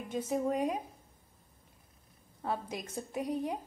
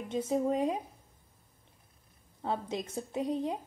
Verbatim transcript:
एक जैसे हुए हैं, आप देख सकते हैं ये।